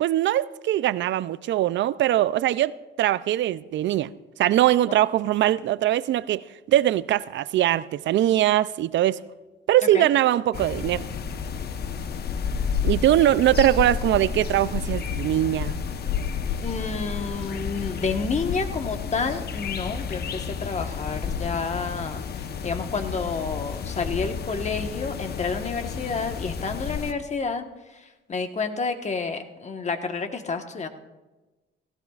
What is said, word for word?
Pues no es que ganaba mucho o no, pero, o sea, yo trabajé desde niña. O sea, no en un trabajo formal otra vez, sino que desde mi casa hacía artesanías y todo eso. Pero sí Ok. ganaba un poco de dinero. ¿Y tú no, no te recuerdas como de qué trabajo hacías de niña? Mm, de niña como tal, no, yo empecé a trabajar ya, digamos, cuando salí del colegio, entré a la universidad y estando en la universidad me di cuenta de que mm, la carrera que estaba estudiando